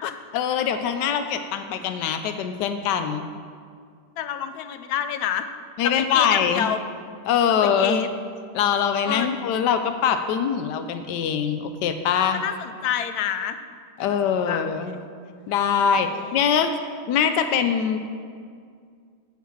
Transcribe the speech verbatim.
เออเดี๋ยวครั้งหน้าเราเก็บตังค์ไปกันนะไปเป็นเพื่อนกันแต่เราร้องเพลงอะไรไม่ได้เลยนะไม่ได้ไปอย่างเดียวเออเราเราไปนั่งแล้วเราก็ปรับปึ้งของเรากันเองโอเคป่ะก็น่าสนใจนะเออได้เนี่ยน่าจะเป็น